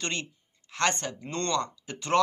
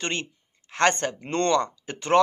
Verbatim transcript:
فاكتوري حسب نوع التراي